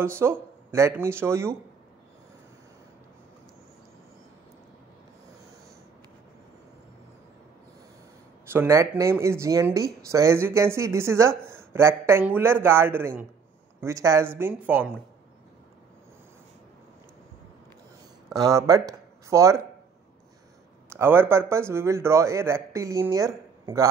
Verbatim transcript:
Also, let me show you. So net name is G N D. So as you can see, this is a rectangular guard ring which has been formed. Uh, but for our purpose, we will draw a rectilinear guard.